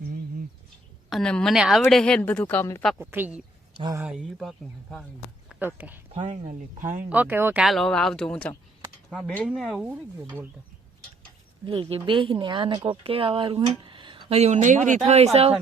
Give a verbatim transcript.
અને મને આવડે હે ને બધું કામ પાકું થઈ ગયું. હા હા ઈ પાકું છે final. Okay finally final. Okay okay હાલો હવે આવજો હું જાઉં. હા બેહીને ઉડી ગયો બોલતા. લે કે બેહીને આને કોક કેવા વાળું હે હજી હું નવરી થઈ સાવ.